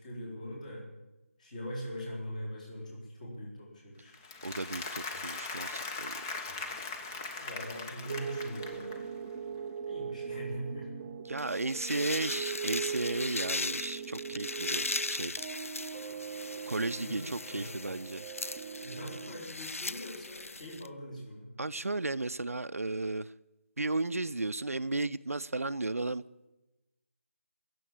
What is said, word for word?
görüyor bu arada. Yavaş yavaş anlamaya başladım. Çok çok büyük topçuymuş. O da büyük topçuymuş gerçekten. İyiymiş yani. Ya N C A A, N C A A yani çok keyifli bir şey. Kolej ligi çok keyifli bence. Keyif aldığın için mi? Abi şöyle mesela e, bir oyuncu izliyorsun, N B A'ye gitmez falan diyor adam.